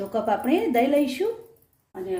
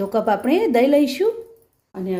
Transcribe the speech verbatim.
દો કપ આપણે દહીં લઈશું અને